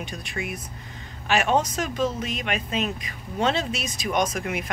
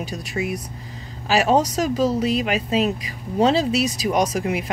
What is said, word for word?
to the trees. I also believe, I think, one of these two also can be found